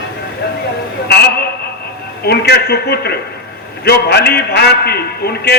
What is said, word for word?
अब उनके सुपुत्र जो भली भांति उनके